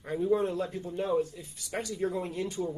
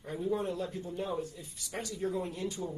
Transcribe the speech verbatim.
Right? We want to let people know, if, especially if you're going into a